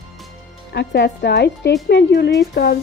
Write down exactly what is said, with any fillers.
Accessorized statement jewelry scarves